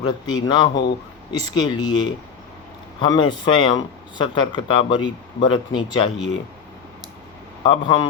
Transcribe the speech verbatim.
वृत्ति न हो, इसके लिए हमें स्वयं सतर्कता बरतनी चाहिए। अब हम